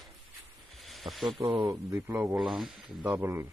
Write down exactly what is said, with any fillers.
Αυτό το διπλό volant double